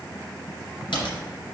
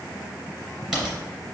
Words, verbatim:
(no speech)